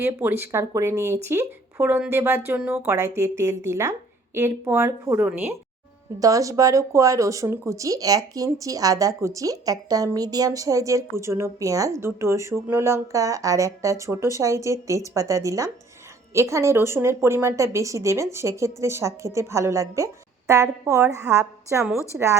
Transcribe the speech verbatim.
পরিষ্কার করে নিয়েছি। ফোড়ন দেবার জন্য কড়াইতে তেল দিলাম। এরপর ফোড়নে দশ বারো কোয়া রসুন কুচি, এক ইঞ্চি আদা কুচি, একটা মিডিয়াম সাইজের কুচনো পেঁয়াজ, দুটো শুকনো লঙ্কা আর একটা ছোট সাইজের তেজপাতা দিলাম। এখানে রসুনের পরিমাণটা বেশি দেবেন, সেক্ষেত্রে শাক খেতে ভালো লাগবে। তারপর হাফ চামচ